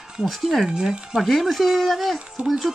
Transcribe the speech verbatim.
もう好きなようにね、まあゲーム性がね、そこでちょっ